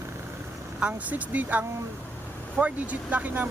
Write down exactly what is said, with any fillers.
Ang six digit, ang four digit lucky number